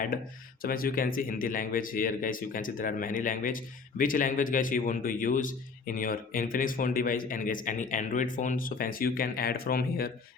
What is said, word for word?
So as you can see Hindi language here guys, you can see there are many language. Which language guys you want to use in your Infinix phone device and guys any Android phone. So friends you can add from here